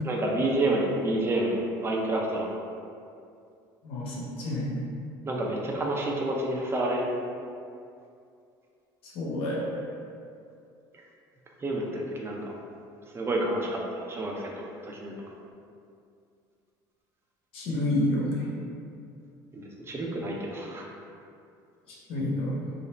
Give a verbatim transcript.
なんか ビージーエム、ビージーエム、マインクラフトの。ああ、そっちね。なんかめっちゃ悲しい気持ちにさせられる。そうだよね。ゲームってる時なんか、すごい悲しかった。小学生の時とか。渋いよね。別に渋くないけど。渋いよ。